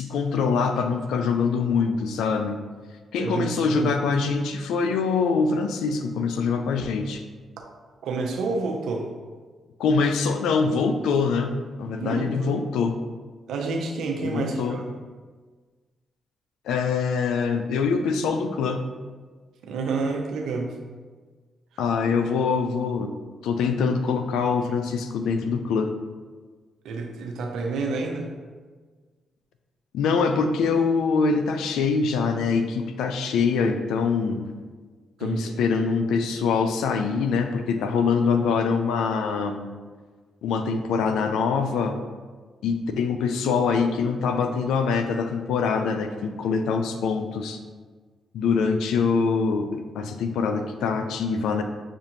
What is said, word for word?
se controlar para não ficar jogando muito, sabe? Quem começou a jogar com a gente foi o Francisco, começou a jogar com a gente. Começou ou voltou? Começou, não, voltou, né? Na verdade, ele voltou. A gente quem? Quem mais voltou? É, eu e o pessoal do clã. Aham, que legal. Ah, eu vou, vou. Tô tentando colocar o Francisco dentro do clã. Ele, ele tá aprendendo ainda? Não, é porque o, ele tá cheio já, né? A equipe tá cheia, então estamos esperando um pessoal sair, né? Porque tá rolando agora uma, uma temporada nova e tem um pessoal aí que não tá batendo a meta da temporada, né? Que tem que coletar os pontos durante o, essa temporada que tá ativa, né?